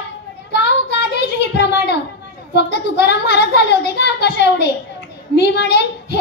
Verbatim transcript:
का हो का द्यायची ही प्रमाण? फक्त तुकाराम महाराज झाले होते का आकाश एवढे? मी म्हणेन